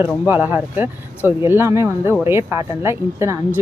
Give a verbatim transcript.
ரொம்ப அழகாக இருக்குது. ஸோ இது எல்லாமே வந்து ஒரே பேட்டர்னில் இத்தனை அஞ்சு